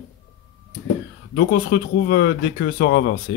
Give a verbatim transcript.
Donc on se retrouve dès que ça aura avancé.